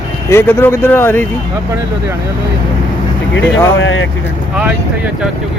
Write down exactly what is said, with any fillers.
ਇਹ ਕਿੱਧਰੋਂ ਕਿੱਧਰ ਆ ਰਹੀ ਜੀ? ਆਪਣੇ ਲੁਧਿਆਣੇ ਵੱਲੋਂ। ਕਿਹੜੀ ਜਗ੍ਹਾ ਹੋਇਆ ਇਹ ਐਕਸੀਡੈਂਟ? ਆ ਇੱਥੇ ਹੀ ਚਾਚੂ